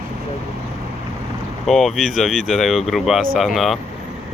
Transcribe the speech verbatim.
O, widzę, widzę tego grubasa, no.